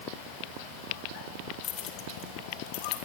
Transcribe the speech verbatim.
(no speech)